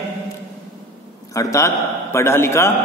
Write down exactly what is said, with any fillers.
अर्थात पढ़ा लिखा